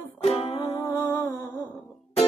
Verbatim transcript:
of all.